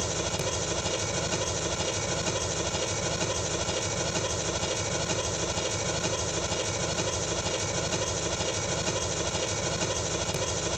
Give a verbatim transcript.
(no speech)